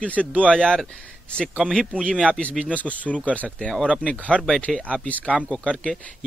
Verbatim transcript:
मुश्किल से दो हजार से कम ही पूंजी में आप इस बिजनेस को शुरू कर सकते हैं और अपने घर बैठे आप इस काम को करके